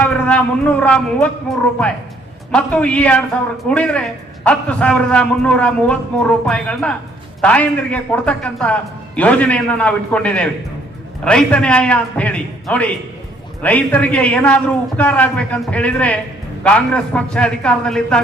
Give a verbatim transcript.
ಸಾವಿರದ ಮುನ್ನೂರ ಮೂವತ್ಮೂರು ರೂಪಾಯಿ ಮತ್ತು ಈ ಎರಡು ಸಾವಿರ ಕೂಡಿದ್ರೆ ಹತ್ತು ಸಾವಿರದ ಮುನ್ನೂರ ಮೂವತ್ಮೂರು ರೂಪಾಯಿಗಳನ್ನ ತಾಯಂದಿರಿಗೆ ಕೊಡ್ತಕ್ಕಂಥ ಯೋಜನೆಯನ್ನು ನಾವು ಇಟ್ಕೊಂಡಿದ್ದೇವೆ. ರೈತ ನ್ಯಾಯ ಅಂತ ಹೇಳಿ ನೋಡಿ, ರೈತರಿಗೆ ಏನಾದರೂ ಉಪಕಾರ ಆಗ್ಬೇಕಂತ ಹೇಳಿದ್ರೆ ಕಾಂಗ್ರೆಸ್ ಪಕ್ಷ ಅಧಿಕಾರದಲ್ಲಿದ್ದಾಗ